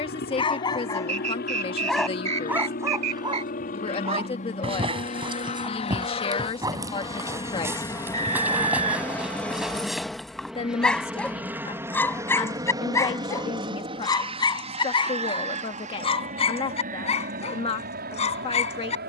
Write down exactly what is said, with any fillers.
There's a sacred chrism in confirmation to the Eucharist. We were anointed with oil, being made sharers and partners in Christ. Then the monster, and enraged at losing his prize, struck the wall above the gate and left there the mark of his five great